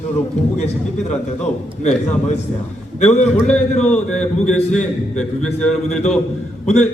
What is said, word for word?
보고 계신 삐삐들한테도 네. 인사 한번 해주세요. 네, 오늘 온라인으로 네, 보고 계신 네, 브이비에스 여러분들도 오늘